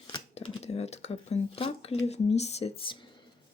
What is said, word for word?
Так, дев'ятка пентаклів, місяць.